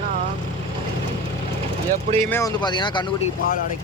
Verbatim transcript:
எப்படியுமே வந்து பார்த்தீங்கன்னா கண்ணுக்குட்டிக்கு பால் அடை